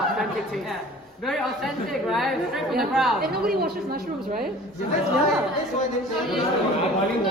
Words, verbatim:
Authentic taste. Yeah. Very authentic, right? Straight from yeah. the ground. And nobody washes mushrooms, right? Yeah. That's why they